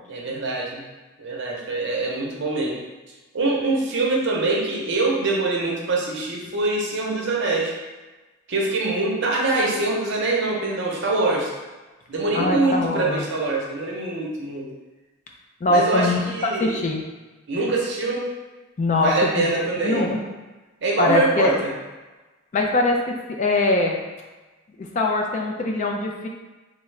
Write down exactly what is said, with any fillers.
É verdade, é verdade, é é muito bom mesmo. Um um filme também que eu demorei muito pra assistir foi Senhor dos Anéis, que eu fiquei muito aliás, Senhor dos Anéis não, perdão, Star Wars. Demorei Ai, Star muito pra ver Wars. Star Wars, demorei muito, muito. Mas eu Nossa, eu acho nunca que assisti. nunca assistiu? Vale Nossa, a pena também. nunca. É igual Parece Harry que é. Potter. Mas parece que é, Star Wars tem um trilhão de filmes.